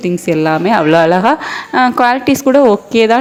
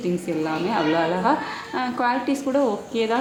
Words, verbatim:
Things எல்லாமே அவ்வளோ அழகாக குவாலிட்டிஸ் கூட ஓகே தான்.